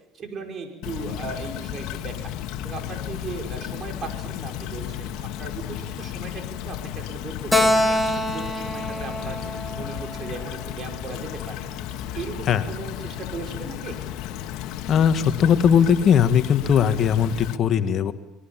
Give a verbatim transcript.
সেগুলো নিয়ে একটু আ এই বিষয়ে একটু দেখা। এবং আপনার যে, যে আ সময় পাচ্ছেন না আপনি বলছেন, আপনার বিকল্পিত সময়টা কিন্তু আপনাকে আসলে বের করতে হবে। কোন সময়টাতে আপনার মনে হচ্ছে যে এখন একটু ব্যায়াম করা যেতে পারে। এরকম হ্যাঁ। কোনো চেষ্টা করেছিলেন আগে? আ সত্য কথা বলতে কি আমি কিন্তু আগে এমনটি করিনি এবং